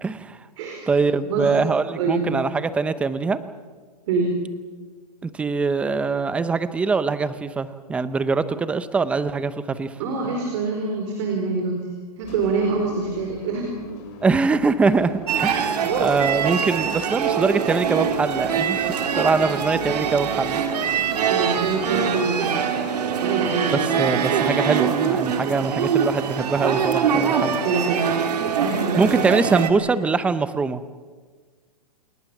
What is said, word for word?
طيب آه، بص هقول لك ممكن على حاجة تانية تعمليها. مم. انت آه، عايزة حاجة تقيلة ولا حاجة خفيفة؟ يعني برجرات وكده قشطة، ولا عايزة حاجة في الخفيف؟ اه قشطة، ده اللي انا مستني منك دلوقتي، هاكل وانام اخلص اشتري كده. آه، ممكن، بس لا مش لدرجة تعملي كباب حلة يعني. بصراحة أنا في دماغي تعملي كباب حلة. لا ده ممكن اعمله. بس بس حاجة حلوة يعني، حاجة من الحاجات اللي الواحد بيحبها أوي صراحة، كباب الحلة. ممكن تعملي سمبوسة باللحمة المفرومة.